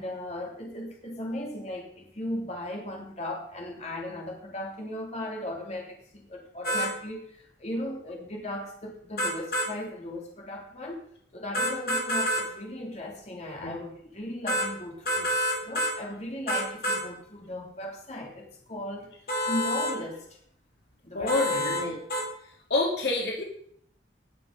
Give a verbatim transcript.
Uh, it's, it's, it's amazing. Like if you buy one product and add another product in your cart, it automatically, it automatically, you know, it deducts the, the lowest price, the lowest product one. So that is something that is really interesting. I, I would really love you go through. You know, I would really like if you go through the website. It's called The Novelist, the Oh, website. really? Okay, let me